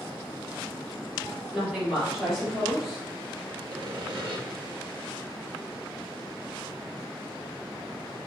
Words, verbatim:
Nothing much, I suppose.